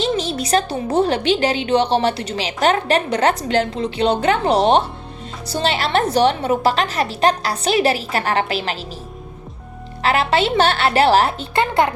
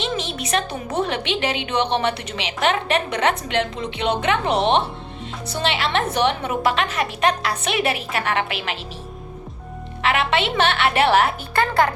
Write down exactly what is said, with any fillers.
ini bisa tumbuh lebih dari dua koma tujuh meter dan berat sembilan puluh kilogram loh. Sungai Amazon merupakan habitat asli dari ikan arapaima ini. Arapaima adalah ikan karnivora